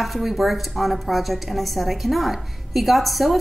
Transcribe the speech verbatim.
after we worked on a project and I said I cannot. He got so